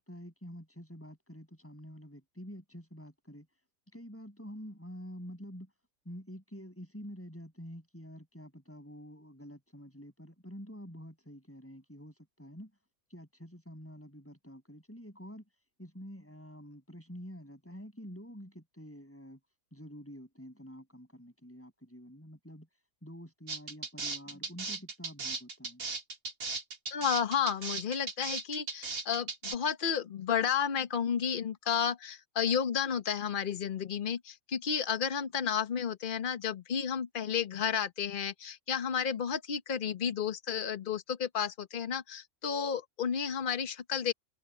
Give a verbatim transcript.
लगता है कि हम अच्छे से बात करें तो सामने वाला व्यक्ति भी अच्छे से बात करे। कई बार तो हम अ, मतलब उम, एक इसी में रह जाते हैं कि यार क्या पता वो गलत समझ ले, पर परंतु आप बहुत सही कह रहे हैं कि हो सकता है ना कि अच्छे से सामने वाला भी बर्ताव करे। चलिए एक और इसमें अम, प्रश्न ये आ जाता है कि लोग कितने अ, ज़रूरी होते हैं तनाव कम करने के लिए आपके जीवन में? मतलब दोस्त, यार या परिवार उनका कितना भाग होता है? अ, हाँ, मुझे लगता है कि अ, बहुत बड़ा मैं कहूँगी इनका अ, योगदान होता है हमारी ज़िंदगी में क्योंकि अगर हम तनाव में होते हैं ना, जब भी हम पहले घर आते हैं या हमारे बहुत ही करीबी दोस्त अ, दोस्तों के पास होते हैं ना, तो उन्हें हमारी शक्ल देख